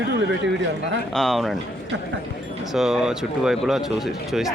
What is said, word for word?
అవునండి. సో చుట్టువైపులా చూసి చూసి